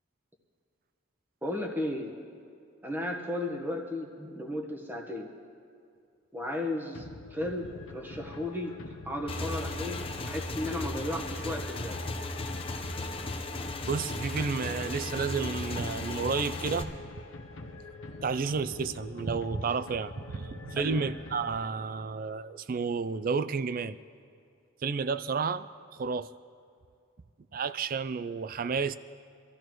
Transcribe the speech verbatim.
بقول لك ايه؟ انا قاعد فاضي دلوقتي لمدة ساعتين، وعايز فيلم ترشحهولي اقعد اتفرج عليه بحيث ان انا ما اضيعش وقت بجد. بص، في فيلم آه، لسه نازل من آه، من قريب كده، بتاع جيسون ستيسهم لو تعرفه يعني. فيلم ايوه. بتاع اسمه ذا وركينج مان. الفيلم ده بصراحة خرافي، أكشن وحماس.